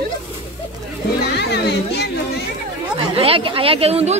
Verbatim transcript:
Allá, allá quedó un dulce.